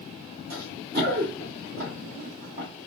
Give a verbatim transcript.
(no speech)